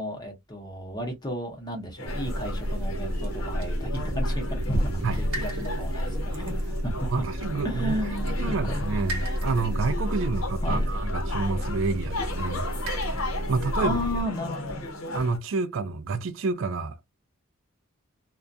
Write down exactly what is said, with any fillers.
えっと、割と、なんでしょう、いい会食のお弁当とか入るといい感じになるのかなっていう気がするのかもないですけど。今ですね、あの外国人の方が注文するエリアですね。まあ、例えば、あ, あの中華のガチ中華が